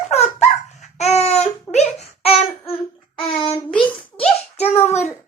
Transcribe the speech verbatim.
Hatta e, bir e, e, bitki canavarı